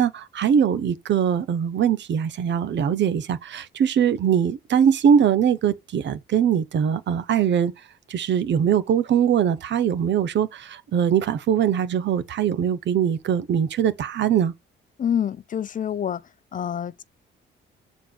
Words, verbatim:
那还有一个，呃，问题啊，想要了解一下，就是你担心的那个点跟你的，呃，爱人就是有没有沟通过呢？他有没有说呃，你反复问他之后，他有没有给你一个明确的答案呢？嗯，就是我，呃